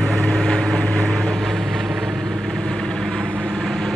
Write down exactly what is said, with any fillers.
(no speech)